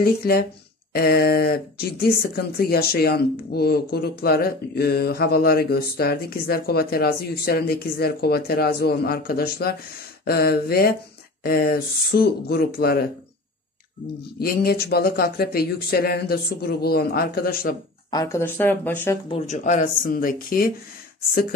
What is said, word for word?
Özellikle e, ciddi sıkıntı yaşayan bu grupları e, havalara gösterdi. İkizler, Kova, Terazi, yükselende ikizler, Kova, Terazi olan arkadaşlar e, ve e, su grupları, Yengeç, Balık, Akrep ve yükseleni de su grubu olan arkadaşlar arkadaşlar Başak Burcu arasındaki sıkıntı